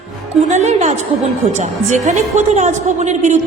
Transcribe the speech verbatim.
কুণালের রাজভবন খোঁজা, যেখানে খোদ রাজভবনের বিরুদ্ধে